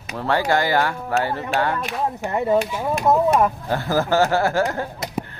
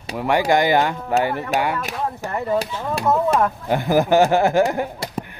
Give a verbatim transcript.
Mười mấy cây hả? Đây nước đá. Chỗ anh xệ được, chỗ nó cố quá à.